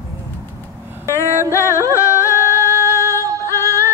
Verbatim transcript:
Em đã